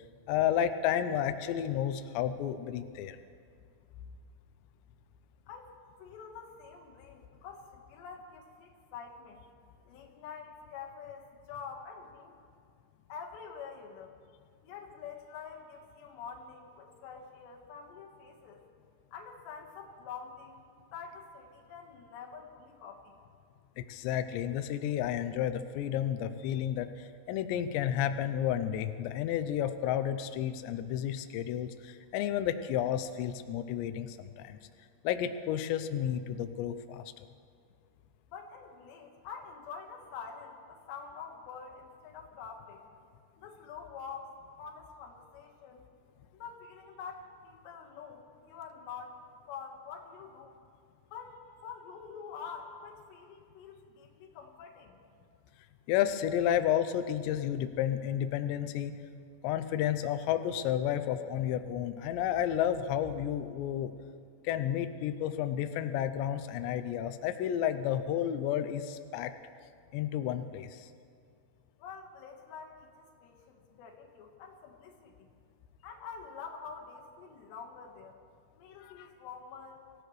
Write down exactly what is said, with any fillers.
Uh, like time actually knows how to breathe there. I feel the same way because city life gives you excitement. Late nights, cafes, job, and dream everywhere you look. Yet village life gives you morning with fresh air, familiar faces, and a sense of belonging that the city can never truly copy. Exactly. In the city, I enjoy the freedom, the feeling that anything can happen one day, the energy of crowded streets and the busy schedules, and even the chaos feels motivating sometimes. Like it pushes me to the grow faster. But in village, I enjoy the silence, the sound of bird instead of traffic, the slow walks, honest conversations, the feeling that people know you are not for what you do, but for who you are, which feeling feels deeply comforting. Yes, city life also teaches you depend- independency, confidence, or how to survive of, on your own. And I, I love how you uh, can meet people from different backgrounds and ideas. I feel like the whole world is packed into one place. Well, village life teaches patience, gratitude, and simplicity, and I love how days feel longer there. Meal feels warmer,